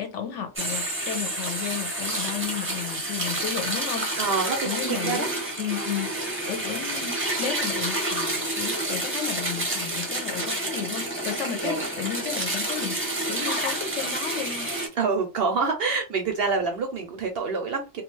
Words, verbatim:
Để tổng hợp thì trong một thời gian là cũng là bao nhiêu một ngày khi mình sử dụng đúng không? Ờ, nó cũng như vậy đó. Ừ, ừ. Để cũng nếu mà bạn bạn có thấy là bạn xài thì cái độ có nhiều không? Rồi xong rồi cái tự nhiên cái bạn cảm thấy mình cũng không sống trên đó luôn. Ừ, có. Mình thực ra là lắm lúc mình cũng thấy tội lỗi lắm, kiểu